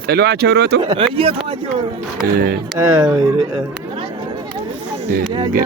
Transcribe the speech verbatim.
ጥሏቸው ሮጡ።